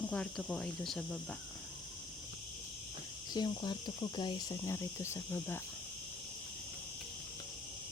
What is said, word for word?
Ang kwarto ko ay doon sa baba. So yung kwarto ko guys ay narito sa baba.